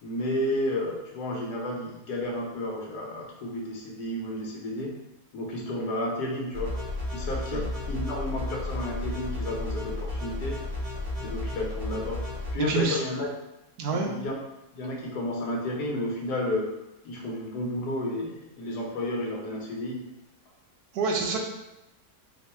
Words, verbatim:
Mais euh, tu vois, en général, ils galèrent un peu à, à trouver des C D I ou même des C D D. Donc ils se tournent vers l'intérim, tu vois. Ils savent qu'il y a énormément de personnes en intérim qui attendent cette opportunité. Et donc ils la tournent là-bas. Et puis, il y, ah ouais. il, y a, il y en a qui commencent en intérim, mais au final, euh, ils font du bon boulot et, et les employeurs ils leur donnent un C D I. Ouais, c'est ça.